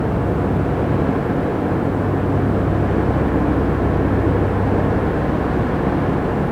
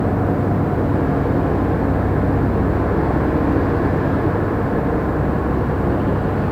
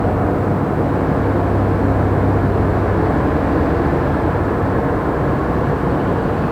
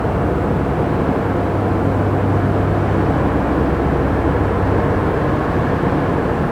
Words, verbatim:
(no speech)